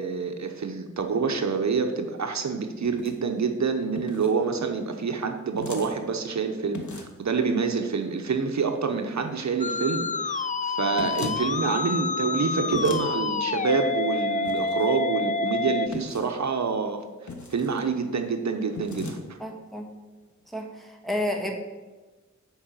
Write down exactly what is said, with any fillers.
آآ في التجربة الشبابية بتبقى أحسن بكتير جدًا، جدًا من اللي هو مثلًا يبقى في حد بطل واحد بس شايل فيلم، وده اللي بيميّز الفيلم، الفيلم فيه أكتر من حد شايل الفيلم، فالفيلم عامل توليفة كده مع الشباب والإخراج والكوميديا اللي فيه الصراحة فيلم عالي جدًا، جدًا، جدًا، جدًا. صح، صح، صح. آآ اب